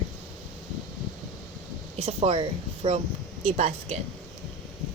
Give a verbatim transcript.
is a four from a basket.